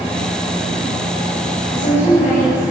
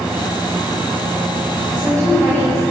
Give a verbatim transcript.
Certain rights